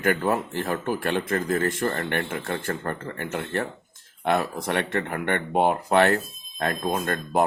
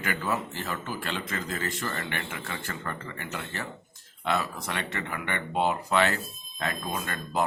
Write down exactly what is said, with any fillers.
One, you have to calculate the ratio and enter correction factor. Enter here. I have selected one hundred bar five and two hundred bar